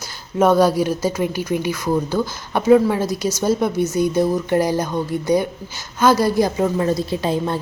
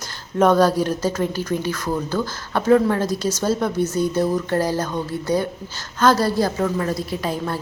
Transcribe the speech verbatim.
Vlog ಆಗಿರುತ್ತೆ twenty twenty ಫೋರ್ದು. Upload ಮಾಡೋದಕ್ಕೆ ಸ್ವಲ್ಪ ಬ್ಯುಸಿ ಇದ್ದೆ, ಊರ ಕಡೆ ಎಲ್ಲ ಹೋಗಿದ್ದೆ, ಹಾಗಾಗಿ ಅಪ್ಲೋಡ್ ಮಾಡೋದಕ್ಕೆ ಟೈಮ್ ಆಗಿ